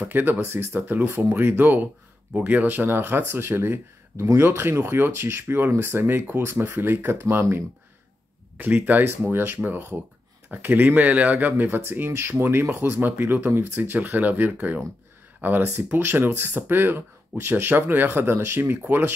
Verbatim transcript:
מפקד הבסיס, תת-אלוף עמרי דור, בוגר השנה ה-אחת עשרה שלי, דמויות חינוכיות שהשפיעו על מסיימי קורס מפעילי כטמ"מים, כלי טייס מאויש מרחוק. הכלים האלה אגב מבצעים שמונים אחוז מהפעילות המבצעית של חיל האוויר כיום. אבל הסיפור שאני רוצה לספר הוא שישבנו יחד אנשים מכל